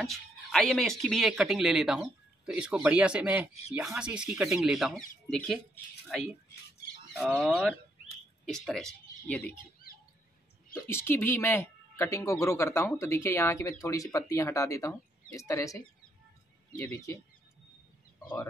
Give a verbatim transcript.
आइए मैं इसकी भी एक कटिंग ले लेता हूँ। तो इसको बढ़िया से मैं यहाँ से इसकी कटिंग लेता हूँ। देखिए, आइए, और इस तरह से ये देखिए। तो इसकी भी मैं कटिंग को ग्रो करता हूँ। तो देखिए यहाँ की मैं थोड़ी सी पत्तियाँ हटा देता हूँ इस तरह से, ये देखिए। और